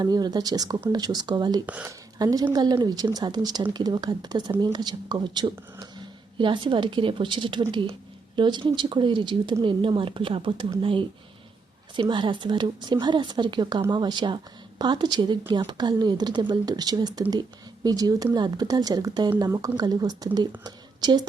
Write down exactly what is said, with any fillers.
సమయం వృధా చేసుకోకుండా చూసుకోవాలి. అన్ని రంగాల్లోనూ విజయం సాధించడానికి ఇది ఒక అద్భుత సమయంగా చెప్పుకోవచ్చు. ఈ రాశి వారికి రేపు వచ్చేటటువంటి రోజు నుంచి కూడా వీరి జీవితంలో ఎన్నో మార్పులు రాబోతూ ఉన్నాయి. సింహరాశి వారు సింహరాశి వారికి యొక్క అమావాస్య పాత చేదు జ్ఞాపకాలను ఎదురు దెబ్బలు తుడిచివేస్తుంది. మీ జీవితంలో అద్భుతాలు జరుగుతాయని నమ్మకం కలిగి వస్తుంది. చేస్తూ